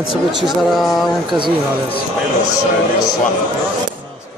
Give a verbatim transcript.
Penso che ci sarà un casino adesso.